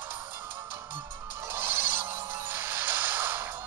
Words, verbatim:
(no speech)